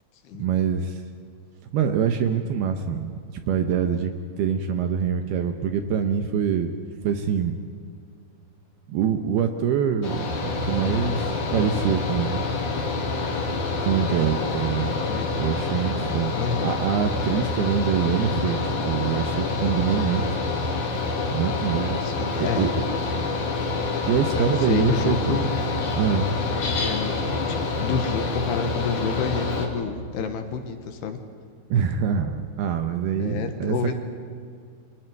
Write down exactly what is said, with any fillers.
Mas, mano, eu achei muito massa, mano. Tipo, a ideia de terem chamado o Henry Cavill, porque pra mim foi, foi assim, o, o ator que mais parecia com, com o Cavill, tá ligado? Eu achei muito foda. A, Aham. a atriz também da Yennefer, tipo, eu achei que combinou muito, muito mesmo. É, E, e a história da sei, no Yennefer foi... jogo, Ah, é, no, tipo, do jogo, comparado com o do jogo, a Yennefer do, era mais bonita, sabe? ah, mas aí, É, essa, ou